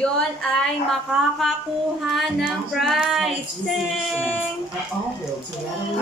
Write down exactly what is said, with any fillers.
Yon ay makakakuha ng prize. Thanks!